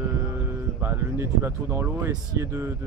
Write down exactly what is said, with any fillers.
Euh, bah, le nez du bateau dans l'eau, essayer de, de